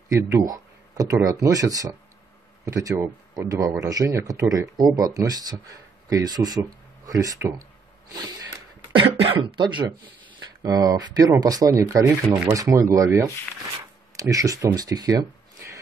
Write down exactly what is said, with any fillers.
и дух, которые относятся, вот эти два выражения, которые оба относятся к Иисусу Христу. Также в первом послании к Коринфянам, в восьмой главе и шестом стихе,